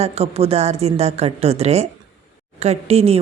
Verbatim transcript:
ಕಪ್ಪು ದಾರದಿಂದ ಕಟ್ಟಿದ್ರೆ ಕಟ್ಟಿ ನೀವು